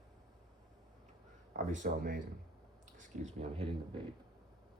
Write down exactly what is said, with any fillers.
I'll be so amazing. Excuse me, I'm hitting the vape.